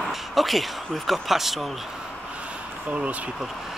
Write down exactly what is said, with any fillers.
Okay, we've got past all, all those people.